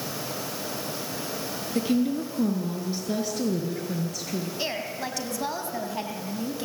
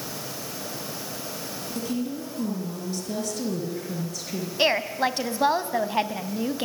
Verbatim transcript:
The Kingdom of Cornwall was thus delivered from its tree. Eric liked it as well as though it had been a new game.